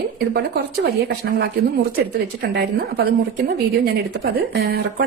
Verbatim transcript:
ഇതുപോലെ കുറച്ച് വലിയ കഷ്ണങ്ങളാക്കി ഒന്ന് മുറിച്ചെടുത്ത് വെച്ചിട്ടുണ്ടായിരുന്നു. അപ്പൊ അത് മുറിക്കുന്ന വീഡിയോ ഞാൻ എടുത്തപ്പോൾ അത് റെക്കോർഡ്